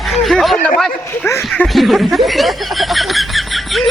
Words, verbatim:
Oh, naman!